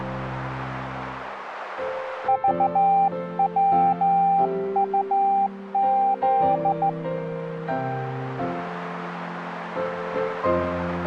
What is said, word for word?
(no speech)